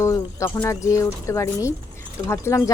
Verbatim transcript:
তো তখন আর যেয়ে উঠতে পারিনি। তো ভাবছিলাম